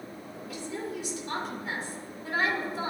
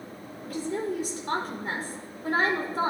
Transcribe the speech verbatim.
It is no use talking thus, when I am a thought.